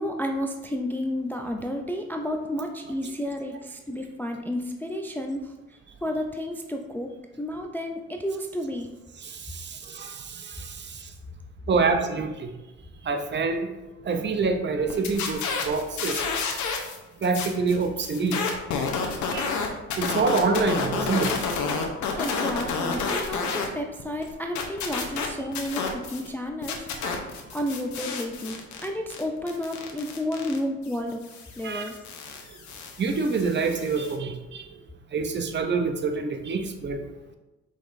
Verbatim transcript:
know, I was thinking the other day about much easier it's to be find inspiration for the things to cook now than it used to be. Oh, absolutely. I felt I feel like my recipe book box is practically obsolete. It's all online now, isn't it? Exactly. Besides, I have been watching so many cooking channels on YouTube lately, and it's opened up a whole new world of flavors. YouTube is a lifesaver for me. I used to struggle with certain techniques, but